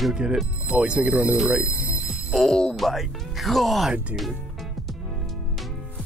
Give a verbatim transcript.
Go get it. Oh, he's gonna get around to the right. Oh my god, dude.